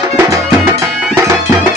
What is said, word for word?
(no speech)